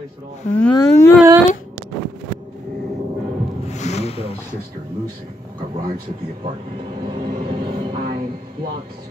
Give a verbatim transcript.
Annabelle's sister, Lucy, arrives at the apartment. I walked